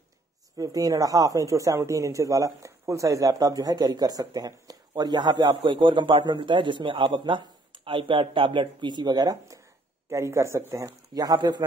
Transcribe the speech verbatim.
Fifteen and half inch और seventeen inches वाला full size laptop जो है कैरी कर सकते हैं। और यहाँ पे आपको एक और कंपार्टमेंट मिलता है जिसमें आप अपना आईपैड, टैबलेट, पीसी वगैरह कैरी कर सकते हैं। यहाँ पे